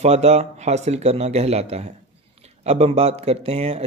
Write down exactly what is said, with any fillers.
फ़ायदा हासिल करना कहलाता है। अब हम बात करते हैं